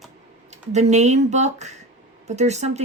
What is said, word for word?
the name book, but there's something